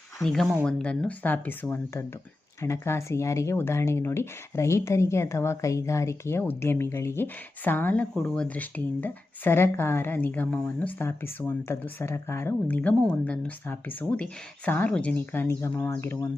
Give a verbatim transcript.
ನಿಗಮವೊಂದನ್ನು ಸ್ಥಾಪಿಸುವಂಥದ್ದು. ಹಣಕಾಸು ಯಾರಿಗೆ? ಉದಾಹರಣೆಗೆ ನೋಡಿ, ರೈತರಿಗೆ ಅಥವಾ ಕೈಗಾರಿಕೆಯ ಉದ್ಯಮಿಗಳಿಗೆ ಸಾಲ ಕೊಡುವ ದೃಷ್ಟಿಯಿಂದ ಸರಕಾರ ನಿಗಮವನ್ನು ಸ್ಥಾಪಿಸುವಂಥದ್ದು. ಸರಕಾರವು ನಿಗಮವೊಂದನ್ನು ಸ್ಥಾಪಿಸುವುದೇ ಸಾರ್ವಜನಿಕ ನಿಗಮವಾಗಿರುವಂಥದ್ದು.